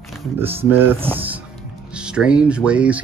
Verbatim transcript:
The Smiths, Strange Ways